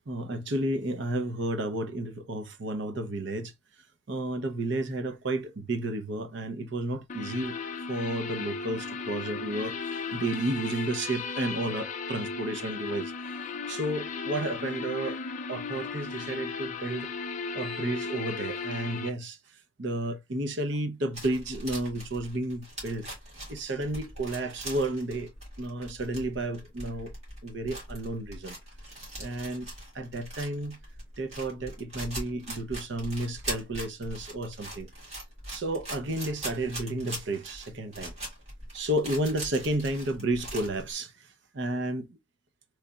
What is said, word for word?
Uh, actually, I have heard about it of one of the village. Uh, the village had a quite big river, and it was not easy for the locals to cross the river daily using the ship and all the transportation device. So what happened? The authorities decided to build a bridge over there, and yes, the initially the bridge uh, which was being built, it suddenly collapsed one day, uh, suddenly by now very unknown reason. And at that time they thought that it might be due to some miscalculations or something. So again they started building the bridge second time. So even the second time the bridge collapsed, and